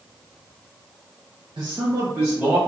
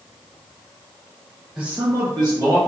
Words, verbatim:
Some of this law